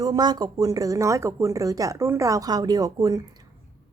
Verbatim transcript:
อายุมากกว่าคุณหรือน้อยกว่าคุณหรือจะรุ่นราวคราวเดียวกับคุณ